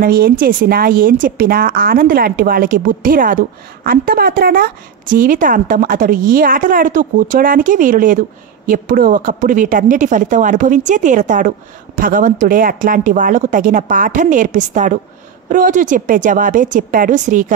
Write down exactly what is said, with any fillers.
మనం ఏం చేసినా ఏం చెప్పినా ఆనంద్ లాంటి వాళ్ళకి బుద్ధి రాదు. అంత మాత్రాన జీవితాంతం అతడు ఈ ఆటలాడుతూ కూర్చోడానికి వీలు లేదు. ఎప్పుడో ఒకప్పుడు వీటన్నిటి ఫలితం అనుభవించే తీరతాడు. భగవంతుడే అట్లాంటి వాళ్లకు తగిన పాఠం నేర్పిస్తాడు. రోజు చెప్పే జవాబే చెప్పాడు శ్రీకర్.